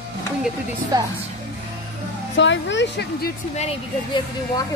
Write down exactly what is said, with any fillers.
we can get through these fast. So I really shouldn't do too many because we have to do walking.